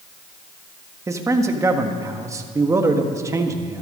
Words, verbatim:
His friends at Government House, bewildered at this change in him,